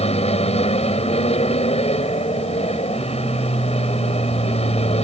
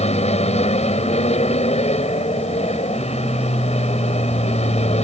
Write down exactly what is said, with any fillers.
(no speech)